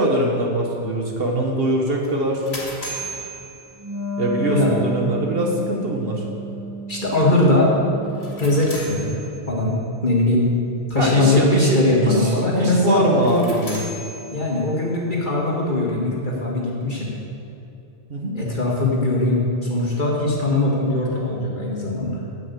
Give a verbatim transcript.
dönemden bahsediyoruz. Karnını doyuracak kadar. Ya biliyorsun o dönemlerde biraz sıkıntı bunlar. İşte ahırda tezek falan ne bileyim taşıyan bir şeyler yapar falan. Hiç var mı abi? Yani o günlük bir karnımı doyurayım. İlk defa bir gitmişim. Etrafı bir göreyim. Sonuçta hiç tanımadığım bir ortam oluyor aynı zamanda.